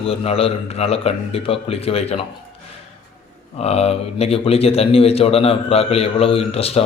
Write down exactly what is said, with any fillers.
ஒரு நாளோ ரெண்டு நாளோ கண்டிப்பாக குளிக்க வைக்கணும். இன்றைக்கி குளிக்க தண்ணி வச்ச உடனே ப்ராக்கோலி எவ்வளவு இன்ட்ரெஸ்ட்டாக